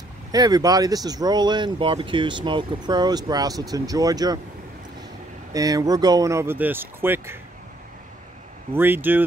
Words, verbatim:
Hey everybody, this is Roland, Barbecue Smoker Pros, Braselton, Georgia. And we're going over this quick redo